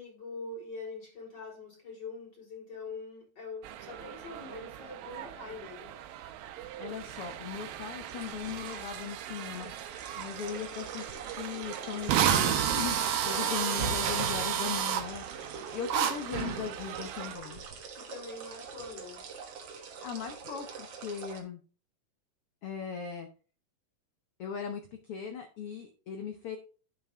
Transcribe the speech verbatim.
e a gente cantar as músicas juntos, então eu só tenho lembrança do meu pai mesmo. Olha só, o meu pai também me levava no cinema, mas eu ia pra assistir com ele, todo domingo às onze horas da manhã, e outros desenhos da Disney também. Também marcou, né? Ah, marcou, porque é, eu era muito pequena e ele me fez